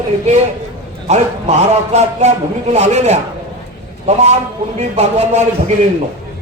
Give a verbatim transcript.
येथे आणि महाराष्ट्रातल्या भूमीतून आलेल्या तमाम कुणबी बांधवांनो आणि भगिनींनो